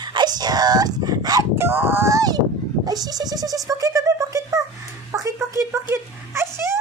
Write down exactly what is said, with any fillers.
Asus! Atoy! Asus, asus, asus, pakit pa, pakit pa. Pakit, pakit, pakit. Asus!